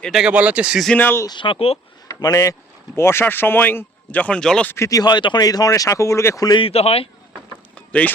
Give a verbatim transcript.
এটাকে বলা হচ্ছে সিজনাল সাঁকো, মানে বর্ষার সময় যখন জলস্ফীতি হয় তখন এই ধরনের সাঁকোগুলোকে খুলে দিতে হয়। তো এই